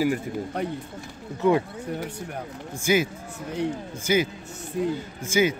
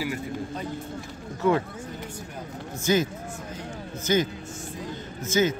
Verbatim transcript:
مرتبة. طيب. كود. سبعة. نسيت. سبعين. نسيت. ستين. نسيت.